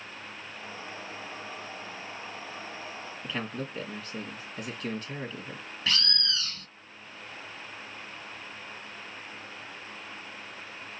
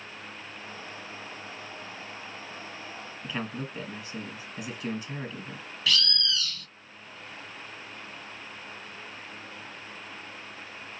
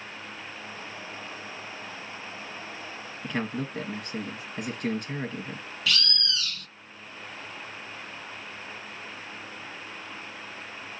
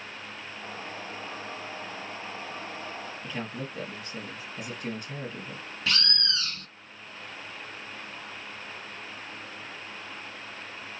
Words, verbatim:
The Count looked at Mercedes, as if to interrogate her.